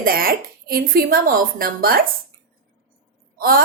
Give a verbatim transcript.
that infimum of numbers or